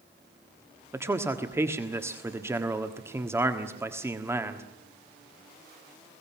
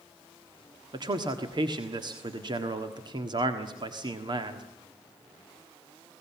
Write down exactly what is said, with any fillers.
A choice occupation this for the general of the king's armies by sea and land.